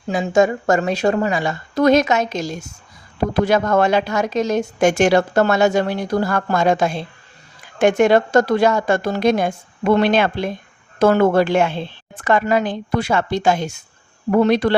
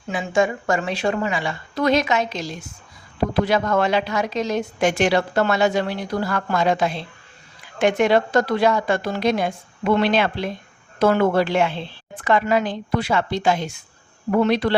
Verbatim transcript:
नंतर परमेश्वर म्हणाला, तू हे काय केलेस? तू तुझ्या भावाला ठार केलेस. त्याचे रक्त मला जमिनीतून हाक मारत आहे. त्याचे रक्त तुझ्या हातातून घेण्यास भूमीने आपले तोंड उघडले आहे. याच कारणाने तू शापित आहेस. भूमी तुला